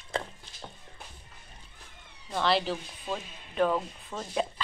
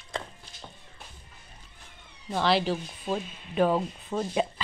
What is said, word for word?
No, I dog food, dog food.